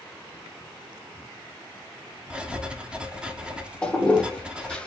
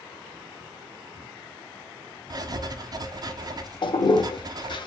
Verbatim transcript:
(no speech)